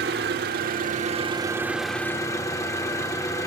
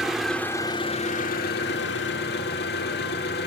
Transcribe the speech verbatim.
(no speech)